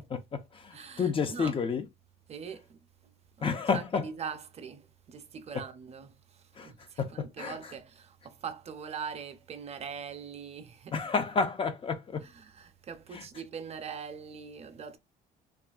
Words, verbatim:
Tu No, gesticoli? sì, un sacco di disastri gesticolando. Sai quante volte ho fatto volare pennarelli, cappucci di pennarelli, ho dato